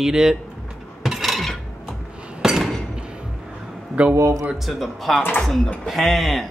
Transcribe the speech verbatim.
Need it. Go over to the pots and the pans.